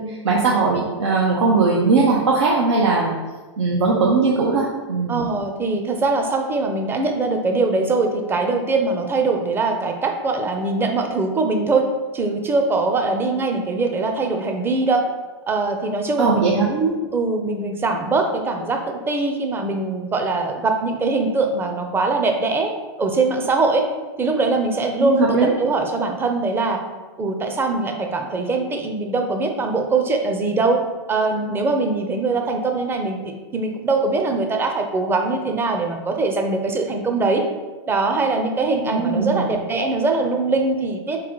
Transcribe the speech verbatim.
Mạng xã hội, ờ, một con người như thế nào? Có khác hông hay là, ừm, vẫn vẫn như cũ thôi? Ừm. Ờ, thì thật ra là sau khi mà mình đã nhận ra được cái điều đấy rồi thì cái đầu tiên mà nó thay đổi đấy là cái cách, gọi là, nhìn nhận mọi thứ của mình thôi, chứ chưa có, gọi là, đi ngay đến cái việc đấy là thay đổi hành vi đâu. Ờ, thì nói chung là Ồ, mình vậy hả? cũng ừ, mình mình giảm bớt cái cảm giác tự ti khi mà mình, gọi là, gặp những cái hình tượng mà nó quá là đẹp đẽ ở trên mạng xã hội ấy. Thì lúc đấy là mình sẽ Ừm, luôn hợp tự lý. đặt câu hỏi cho bản thân đấy là "Ừ, tại sao mình lại phải cảm thấy ghen tị? Mình đâu có biết toàn bộ câu chuyện là gì đâu. Ờ, nếu mà mình nhìn thấy người ta thành công như này mình thì thì mình cũng đâu có biết là người ta đã phải cố gắng như thế nào để mà có thể giành được cái sự thành công đấy." Đó, hay là những cái hình ảnh mà nó rất là đẹp Ừm. đẽ, nó rất là lung linh thì biết